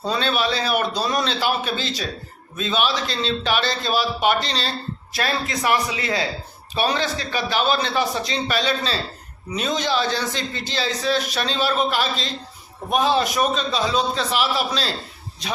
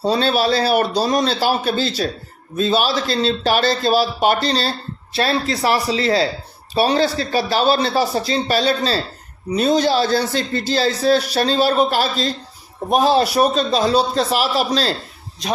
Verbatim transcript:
होने वाले हैं और दोनों नेताओं के बीच विवाद के निपटारे के बाद पार्टी ने चैन की सांस ली है। कांग्रेस के कद्दावर नेता सचिन पायलट ने न्यूज एजेंसी पीटीआई से शनिवार को कहा कि वह अशोक गहलोत के साथ अपने